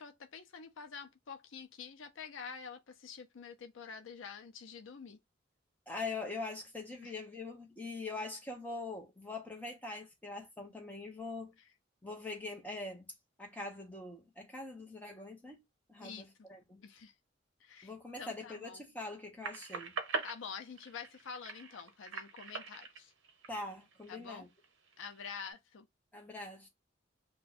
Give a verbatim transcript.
Tô até pensando em fazer uma pipoquinha aqui e já pegar ela pra assistir a primeira temporada já antes de dormir. Ah, eu, eu acho que você devia, viu? E eu acho que eu vou, vou aproveitar a inspiração também e vou, vou ver game, é, a Casa do. É Casa dos Dragões, né? House of Isso. Dragons. Vou começar, Então tá depois eu bom. te falo o que, que eu achei. Tá bom, a gente vai se falando então, fazendo comentários. Tá, Tá bom? combinado. Abraço. Abraço.